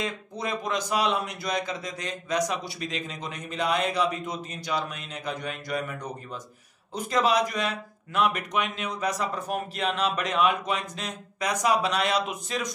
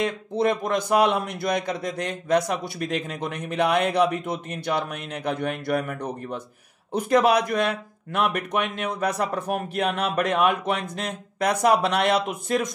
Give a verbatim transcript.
पूरे पूरे साल हम एंजॉय करते थे, वैसा कुछ भी देखने को नहीं मिला। आएगा भी तो तीन चार महीने का जो है एंजॉयमेंट होगी बस। उसके बाद जो है ना बिटकॉइन ने वैसा परफॉर्म किया, ना बड़े आल्ट कॉइन्स ने। पैसा बनाया तो सिर्फ